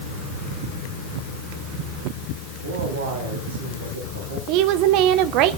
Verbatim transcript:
He was a man of great